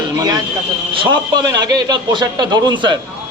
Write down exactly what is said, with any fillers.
সব পাবেন। আগে এটা পোশাকটা ধরুন স্যার।